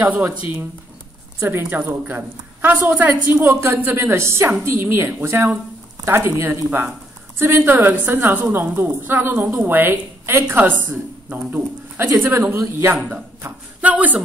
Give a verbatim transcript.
叫做茎，这边叫做根。他说在经过根这边的向地面，我现在用打点点的地方，这边都有生长素浓度，生长素浓度为 X 浓度，而且这边浓度是一样的。好，那为什么？